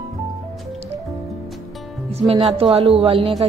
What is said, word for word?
इसमें ना तो आलू उबालने का